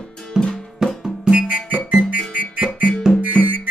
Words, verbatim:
(no speech)